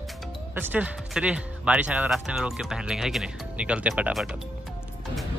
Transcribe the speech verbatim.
Still चलिए बारिश आएगा तो रास्ते में रोक के पहन लेंगे, है कि नहीं। निकलते फटाफट अब।